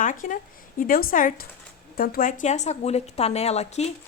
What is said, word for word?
máquina e deu certo. Tanto é que essa agulha que tá nela aqui,